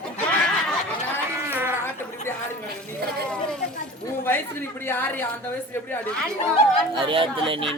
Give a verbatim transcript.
ஆட்ட இப்படி ஆடி உன் வயசுக்கு இப்படி ஆடி அந்த வயசுல எப்படி ஆடி அறியாத்துல நீ